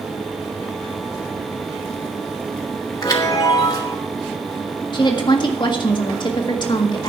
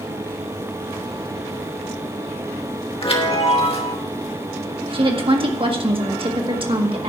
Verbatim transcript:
She had twenty questions on the tip of her tongue to